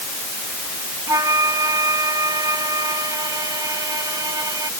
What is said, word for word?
(no speech)